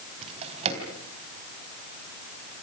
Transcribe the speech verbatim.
(no speech)